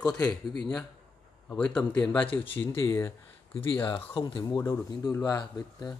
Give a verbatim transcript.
có thể quý vị nhé. Với tầm tiền ba triệu chín thì quý vị không thể mua đâu được những đôi loa với